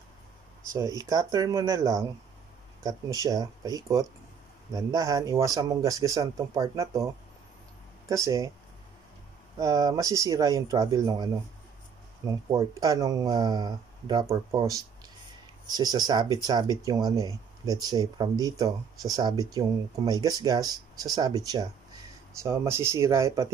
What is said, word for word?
So, i-cutter mo na lang, cut mo siya, paikot, dandahan, iwasan mong gasgasan tong part na to, kasi, uh, masisira yung travel ng ano, ng port, ah, ng uh, dropper post. Kasi sasabit-sabit yung ano eh, let's say, from dito, sasabit yung, kung may gasgas, sasabit siya. So, masisira pati